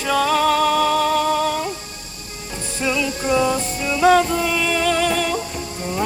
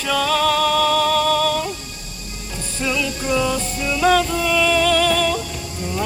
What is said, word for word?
숨고 숨어도